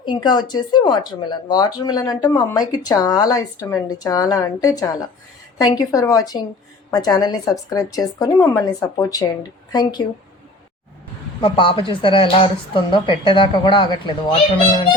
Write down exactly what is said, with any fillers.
ఇంకా వచ్చేసి water melon. Water melon అంటే మా అమ్మాయికి చాలా ఇష్టం అండి, చాలా అంటే చాలా. Thank you for watching. మా ఛానల్ని సబ్స్క్రైబ్ చేసుకొని మమ్మల్ని సపోర్ట్ చేయండి. Thank you. మా పాప చూసారా ఎలా అరుస్తుందో, పెట్టేదాకా కూడా ఆగట్లేదు. వాటర్ మిలన్ అంటే